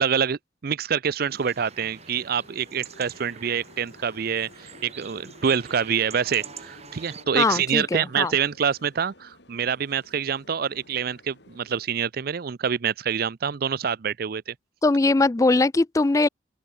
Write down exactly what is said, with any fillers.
अलग-अलग मिक्स करके स्टूडेंट्स को बैठाते हैं कि आप एक एट्थ का स्टूडेंट भी है, एक टेंथ का भी है, एक ट्वेल्थ का भी है, वैसे ठीक है। तो एक हाँ सीनियर ठीक थे, है मैं हाँ सेवेंथ क्लास में था, मेरा भी मैथ्स का एग्जाम था, और एक इलेवेंथ के मतलब सीनियर थे मेरे, उनका भी मैथ्स का एग्जाम था, हम दोनों साथ बैठे हुए थे। तुम ये मत बोलना कि तुमने